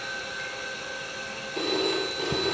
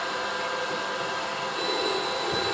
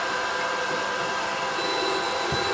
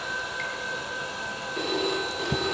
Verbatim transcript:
(no speech)